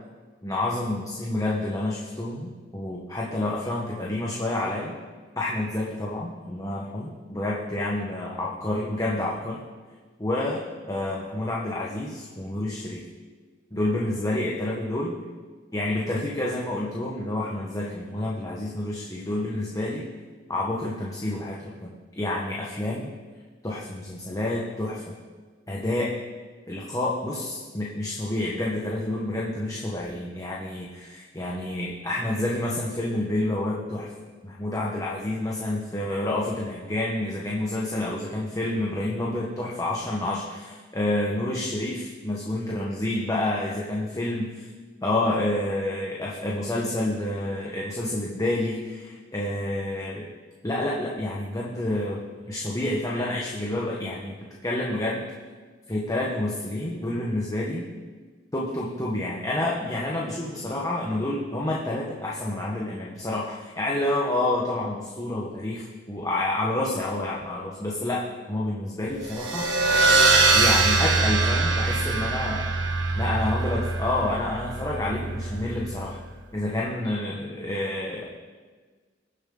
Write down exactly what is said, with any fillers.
من أعظم الممثلين بجد اللي أنا شفتهم، وحتى لو أفلامه كانت قديمة شوية عليا، أحمد زكي طبعا الله يرحمه، بجد يعني ده عبقري بجد عبقري. ومحمود عبد العزيز ونور الشريف، دول بالنسبة لي التلاتة دول يعني بالترتيب كده زي ما قلت لهم، اللي هو أحمد زكي محمود عبد العزيز نور الشريف، دول بالنسبة لي عباقرة التمثيل وحياة ربنا. يعني أفلام تحفة، مسلسلات تحفة، أداء، لقاء، بص م- مش طبيعي بجد، التلاتة دول بجد مش طبيعيين. يعني يعني أحمد زكي مثلا فيلم البيه البواب تحفة، محمود عبد العزيز مثلا في رأفت الهجان إذا كان مسلسل أو إذا كان فيلم إبراهيم الأبيض تحفة عشرة من عشرة. آه نور الشريف مسجون ترانزيت بقى إذا كان فيلم اه آه، أف- مسلسل آه، مسلسل الدالي. آه لا لا لا يعني بجد مش طبيعي، فاهم؟ لا انا عايش في جلباب أبي. يعني بتتكلم بجد في الثلاث ممثلين دول بالنسبه لي توب توب توب. يعني انا يعني انا بشوف بصراحه ان دول هما الثلاثه احسن من عادل امام بصراحه. يعني لو اه طبعا اسطوره وتاريخ وعلى راسي اهو، يعني على راسي، بس لا هما بالنسبه لي بصراحه يعني اتقل، فاهم؟ بحس ان انا لا انا هفضل أتف- اه انا انا اتفرج عليه مش همل بصراحه. اذا كان آه،